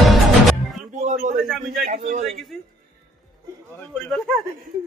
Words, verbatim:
আমি যাই কিছু যাই কিছু